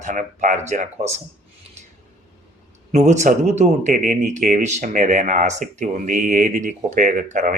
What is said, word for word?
ధనోపార్జన కోసం. నువ్వు చదువుతూ ఉంటేనే నీకు ఏ విషయం మీదైనా ఆసక్తి ఉంది, ఏది నీకు ఉపయోగకరమైన